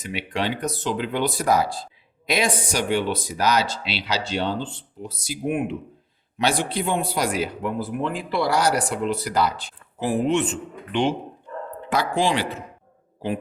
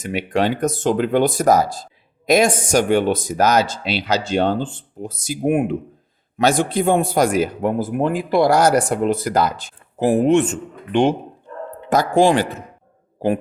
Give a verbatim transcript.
mecânica sobre velocidade. Essa velocidade é em radianos por segundo. Mas o que vamos fazer? Vamos monitorar essa velocidade com o uso do tacômetro.